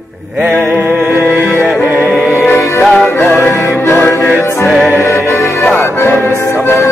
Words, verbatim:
Hey, hey, da voi,